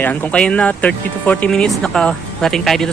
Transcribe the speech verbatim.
Ayan, kung kayo na thirty to forty minutes nakarating tayo dito